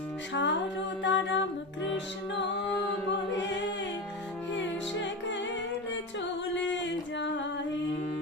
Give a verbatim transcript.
সারদা রামকৃষ্ণ বলে হেসে খেলে চলে যায়।